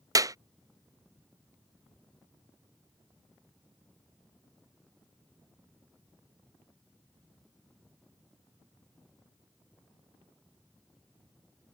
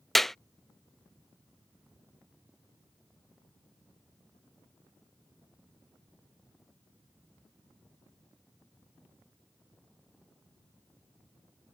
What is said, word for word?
(no speech)